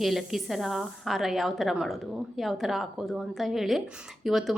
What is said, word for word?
ಏಲಕ್ಕಿ ಸರ ಹಾರ ಯಾವ ಥರ ಮಾಡೋದು, ಯಾವ ಥರ ಹಾಕೋದು ಅಂತ ಹೇಳಿ ಇವತ್ತು